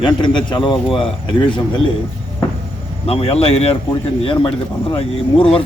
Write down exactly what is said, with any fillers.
ಎಂಟರಿಂದ ಚಾಲುವಾಗುವ ಅಧಿವೇಶನದಲ್ಲಿ ನಾವು ಎಲ್ಲ ಹಿರಿಯರು ಕೂಡಿಕೊಂಡು ಏನು ಮಾಡಿದೆಪ್ಪ ಅಂದ್ರೆ ಈ ಮೂರು ವರ್ಷ